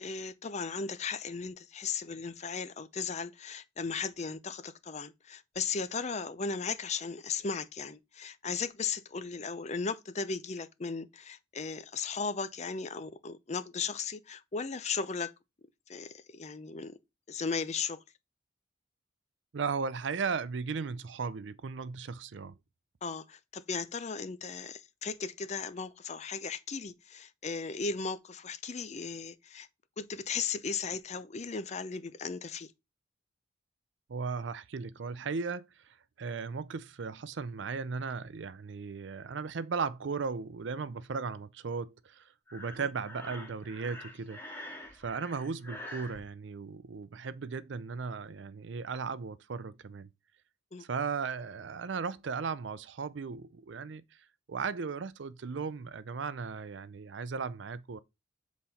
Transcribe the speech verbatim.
آآ طبعًا عندك حق إن أنت تحس بالانفعال أو تزعل لمّا حد ينتقدك طبعًا، بس يا ترى وأنا معاك عشان أسمعك يعني، عايزاك بس تقول لي الأول النقد ده بييجي لك من آآ أصحابك يعني أو أو نقد شخصي والّا في شغلك في يعني من زمايل الشغل؟ لأ، هو الحقيقة بييجي لي من صحابي، بيكون نقد شخصي آه. آه، طب يا ترى أنت فاكر كده موقف أو حاجة؟ احكِ لي آآ إيه الموقف واحكِ لي آآ كنت بتحس بإيه ساعتها وإيه الانفعال اللي بيبقى أنت فيه؟ هو هاحكي لِك، هو الحقيقة آآ موقف حصل معايا إن أنا يعني أنا باحب ألعب كورة ودايمًا باتفرّج على ماتشات وباتابع بقى الدوريات وكده، فأنا مهووس بالكورة يعني و وباحب جدًا إن أنا يعني إيه، ألعب وأتفرّج كمان. إمم، فأنا رُحت ألعب مع أصحابي ويعني وعادي رُحت قُلت لهم: "يا جماعة أنا يعني عايز ألعب معاكم."